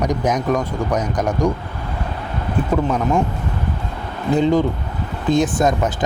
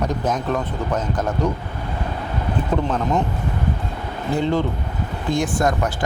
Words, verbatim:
మరి bank loan సదుపాయం కలదు. ఇప్పుడు మనము నెల్లూరు పిఎస్ఆర్ బస్